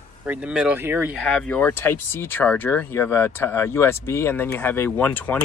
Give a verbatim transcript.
Right in the middle here, you have your Type C charger. You have a, a U S B, and then you have a one twenty